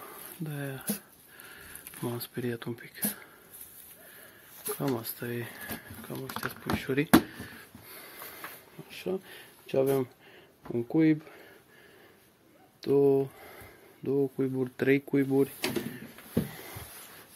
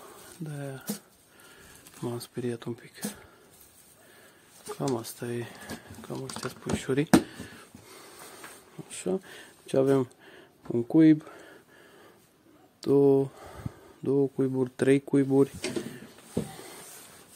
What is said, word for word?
De-aia m-am speriat un pic. Cam asta e, cam astea sunt puișorii. Așa, aici avem un cuib, două, două cuiburi, trei cuiburi.